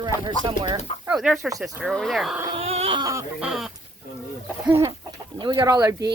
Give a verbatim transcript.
around her somewhere. Oh, there's her sister over there. Right here. And then we got all our